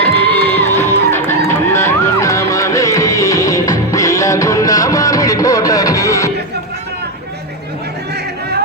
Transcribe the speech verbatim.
మామిడి తోటకి